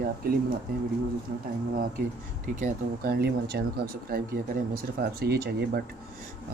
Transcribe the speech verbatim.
आपके लिए बनाते हैं वीडियोस इतना टाइम लगा के, ठीक है। तो काइंडली हमारे चैनल को आप सब्सक्राइब किया करें, हमें सिर्फ आपसे ये चाहिए। बट